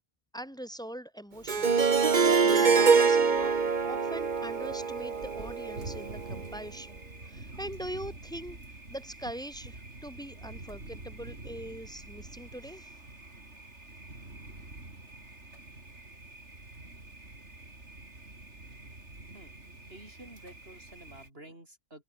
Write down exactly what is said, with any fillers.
unresolved emotions. The directors often underestimate the audience in the comparison. And do you think that's courage to be unforgettable is missing today? Hmm. Asian breakthrough cinema brings a